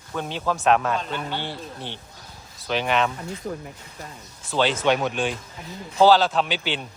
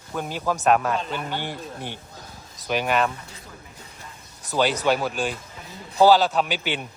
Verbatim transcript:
เพื่อนมีความสามารถเพื่อนมีนี่สวยงามอันนี้สวยไหมใช่สวยสวยหมดเลยเพราะว่าเราทำไม่เป็น